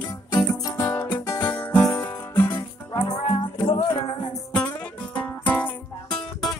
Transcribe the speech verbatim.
Right around the corner.